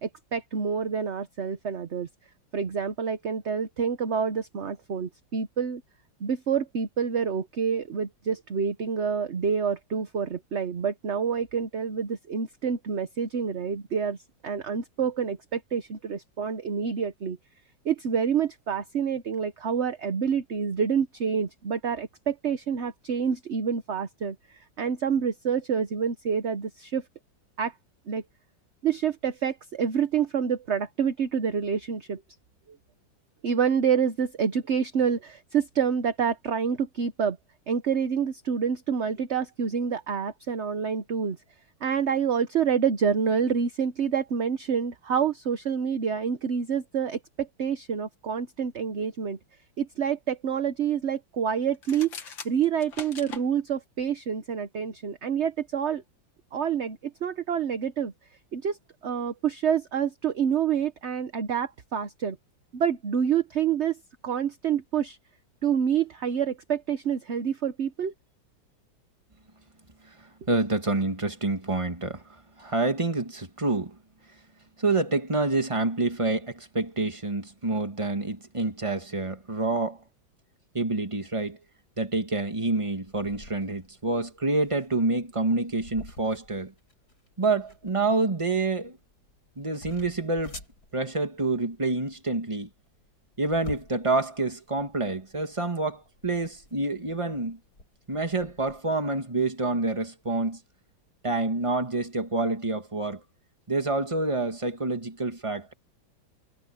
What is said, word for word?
expect more than ourselves and others. For example, I can tell, think about the smartphones. People Before, people were okay with just waiting a day or two for reply, but now I can tell with this instant messaging, right, there's an unspoken expectation to respond immediately. It's very much fascinating, like how our abilities didn't change, but our expectation have changed even faster. And some researchers even say that this shift act like the shift affects everything from the productivity to the relationships. Even there is this educational system that are trying to keep up, encouraging the students to multitask using the apps and online tools. And I also read a journal recently that mentioned how social media increases the expectation of constant engagement. It's like technology is like quietly rewriting the rules of patience and attention, and yet it's all all neg- it's not at all negative. It just uh, pushes us to innovate and adapt faster. But do you think this constant push to meet higher expectation is healthy for people? Uh, that's an interesting point. Uh, I think it's true. So the technologies amplify expectations more than its enhances their raw abilities, right? That take an email, for instance, it was created to make communication faster, but now they this invisible pressure to reply instantly, even if the task is complex. As some workplace e- even measure performance based on their response time, not just the quality of work. There's also the psychological fact.